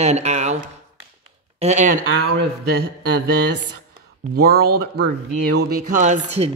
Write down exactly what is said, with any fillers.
and out and out of the uh, this world review, because today